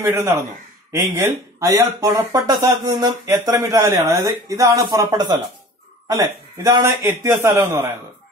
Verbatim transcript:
Metre നടന്നു എങ്കിൽ അയാൾ പുറപ്പെട്ട സ്ഥലത്ത് നിന്നും എത്ര മീറ്റർ അകലെയാണ്? അതായത് ഇതാണ് പുറപ്പെട്ട സ്ഥലം അല്ലെ, ഇതാണ് എത്തിയ സ്ഥലം എന്ന് പറയുന്നത്.